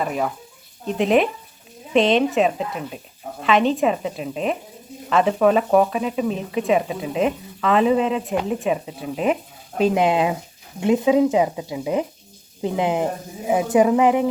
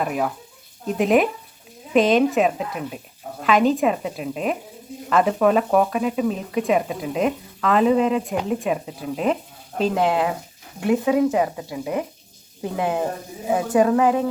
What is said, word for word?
അറിയോ, ഇതിൽ തേൻ ചേർത്തിട്ടുണ്ട്, ഹണി ചേർത്തിട്ടുണ്ട്, അതുപോലെ കോക്കനട്ട് മിൽക്ക് ചേർത്തിട്ടുണ്ട്, ആലുവേര ജെല്ല് ചേർത്തിട്ടുണ്ട്, പിന്നെ ഗ്ലിസറിൻ ചേർത്തിട്ടുണ്ട്, പിന്നെ ചെറുനാരങ്ങ